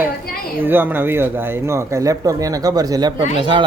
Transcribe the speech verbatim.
જો હમણાં વિયો હતા એનો કઈ લેપટોપ એને ખબર છે લેપટોપ ને શાળા